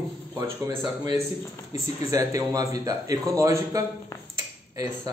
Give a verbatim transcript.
pode começar com esse. E se quiser ter uma vida ecológica, essa